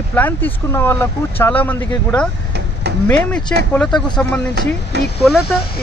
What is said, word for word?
plan తీసుకున్న వాళ్ళకు చాలా మందికి కూడా మేము ఇచ్చే కొలతకు సంబంధించి ఈ కొలత